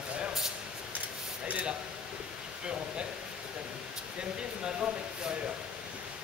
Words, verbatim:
Là, il est là. Tu peux rentrer. Deuxième piste maintenant en extérieur.